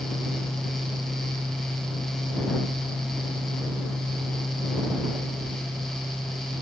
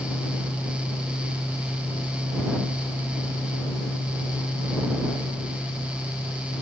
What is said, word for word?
(no speech)